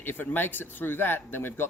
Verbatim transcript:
If it makes it through that, then we've got